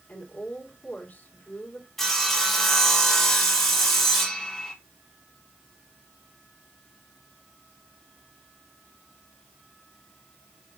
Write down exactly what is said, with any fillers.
An old horse drew the...